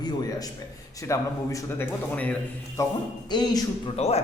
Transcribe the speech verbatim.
V হয়ে আসবে, সেটা আমরা ভবিষ্যতে দেখবো। তখন এর তখন এই সূত্রটাও